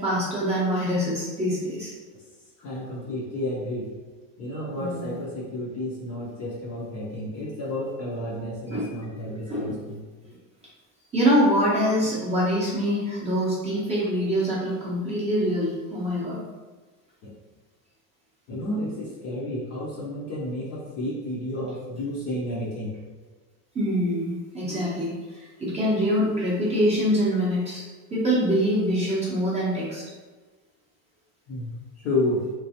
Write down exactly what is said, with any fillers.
faster than viruses these days. Yes, I completely agreed. You know what? Cybersecurity is not just about hacking, it's about awareness and smart habits also. You know what else worries me? Those deepfake videos that look completely real. Oh my god. Yeah. You know, it's scary how someone can make a fake video of you saying anything. Hmm, exactly. It can ruin reputations in minutes. People believe visuals more than text. Hmm. True.